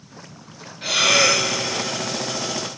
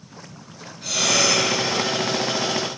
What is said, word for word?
(no speech)